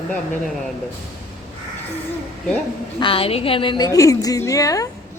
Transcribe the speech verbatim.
അമ്മേനെയാണ് കണ്ടത്. ആരെ കാണണ്ടേ? ജിനിയാ